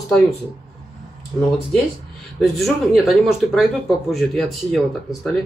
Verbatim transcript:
остаются. Но вот здесь, то есть дежурным, нет, они, может, и пройдут попозже, я отсидела так на столе.